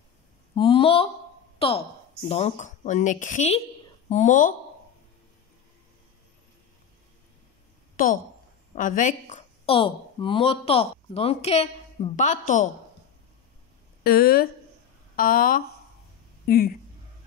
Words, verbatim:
moto. Donc, on écrit moto avec O, moto. Donc, bateau. E, A, U.